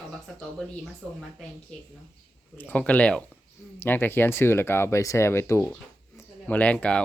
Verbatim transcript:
เอาบักสตรอเบอรี่มาส่งมาแต่งเค้กเนาะเขาก็แล้วย่างแต่เขียนชื่อแล้วก็เอาไปแช่ไว้ตู้มื้อแลงก็